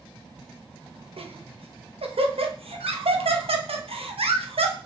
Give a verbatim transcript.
(no speech)